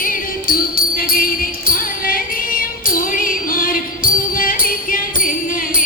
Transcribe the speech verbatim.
(no speech)